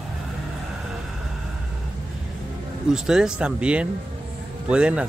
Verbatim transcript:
Ustedes también pueden hacer